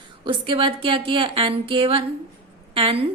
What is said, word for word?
उसके बाद क्या किया, एन के वन एन